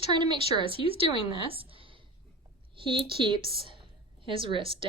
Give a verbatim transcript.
trying to make sure as he's doing this, he keeps his wrist down.